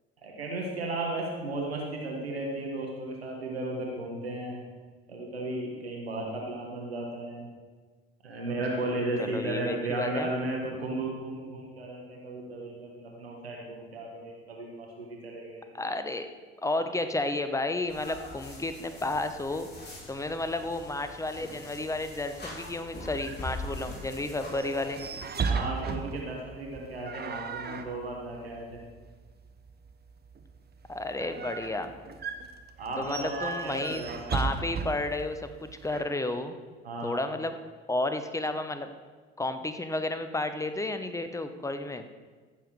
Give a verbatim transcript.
Academics के अलावा बस मौज मस्ती चलती रहती है, दोस्तों के साथ इधर उधर घूमते हैं, कभी कभी कहीं बाहर का प्लान बन जाता है। अ, मेरा कॉलेज ऐसे चलो इधर ये है भी अच्छी बात है। प्रयागराज में, तो कुंभ कुंभ घूम के आ जाते हैं कभी कभी, इधर लखनऊ साइड घूम के आ गए, कभी मसूरी चले गए। अरे और क्या चाहिए भाई, मतलब घूम के इतने पास हो तुम्हें तो, मतलब वो मार्च वाले जनवरी वाले दर्शन भी किए होंगे, सॉरी मार्च बोल रहा हूँ, जनवरी फरवरी वाले। हाँ, कुंभ के दर्शन भी करके आए थे, महाकुंभ में दो बार जाके आए थे। अरे बढ़िया। तो आप मतलब बताओ तुम आप क्या वहीं कर रहे हो। वहाँ पे ही पढ़ रहे हो, सब कुछ कर रहे हो थोड़ा, हाँ। मतलब और इसके अलावा मतलब कंपटीशन वगैरह में पार्ट लेते हो या नहीं लेते हो कॉलेज में?